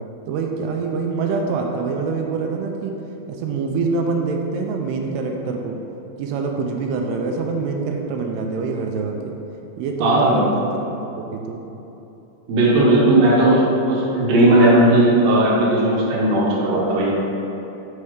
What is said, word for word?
तो भाई क्या ही भाई मज़ा तो आता है भाई, मतलब एक बोला था ना कि ऐसे मूवीज़ में अपन देखते हैं ना मेन कैरेक्टर को कि साला कुछ भी कर रहा है, वैसा अपन मेन कैरेक्टर बन जाते हैं भाई हर जगह के। ये तो होता है भाई मतलब कभी तो। बिल्कुल बिल्कुल, मैं तो उस उस ड्रीम इलेवन की एप्लीकेशन उस टाइम लॉन्च करवाता भाई।